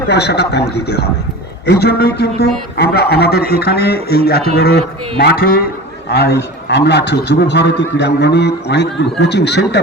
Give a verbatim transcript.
পয়সাটা কম দিতে হবে। এই জন্যই কিন্তু আমরা আমাদের এখানে এই এত বড় মাঠে আর আমলাঠ যুব ভারতী ক্রীড়াঙ্গনে অনেকগুলো কোচিং সেন্টার